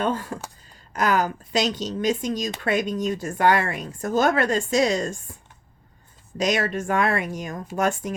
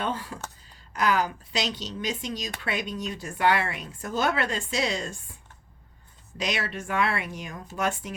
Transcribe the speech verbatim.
um, thanking, missing you, craving you, desiring. So whoever this is, they are desiring you, lusting